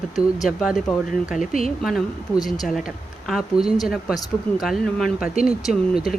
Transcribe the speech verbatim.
జవ్వాది పౌడర్ని కలిపి మనం పూజించాలట. ఆ పూజించిన పసుపు కుంకాలను మనం ప్రతినిత్యం నుదుటి